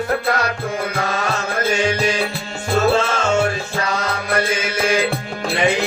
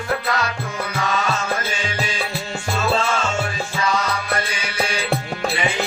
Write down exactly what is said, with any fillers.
का तू नाम ले ले, सुबह और शाम ले ले।